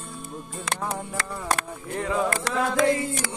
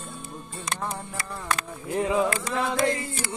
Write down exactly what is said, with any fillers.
मुगलाना हे रोज